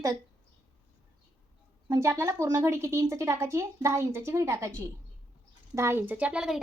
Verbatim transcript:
तर म्हणजे आपल्याला पूर्ण घडी किती इंचची टाकायची आहे? दहा इंचची घडी टाकायची. दहा इंचची आपल्याला घडी